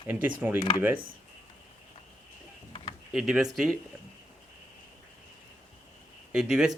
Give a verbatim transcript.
Anti snoring device. এই ডিভাইসটি এই ডিভাইসটি